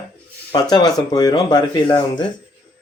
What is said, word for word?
பச்சை வாசம் போயிடும். பர்ஃபிலாம் வந்து